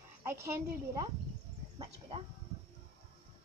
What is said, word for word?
I can do better, much better.